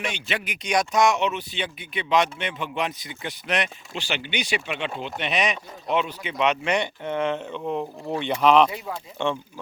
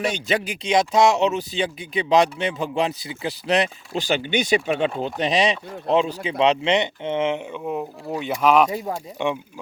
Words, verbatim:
ने यज्ञ किया था और उस यज्ञ के बाद में भगवान श्री कृष्ण उस अग्नि से प्रकट होते हैं और उसके बाद में वो, वो यहाँ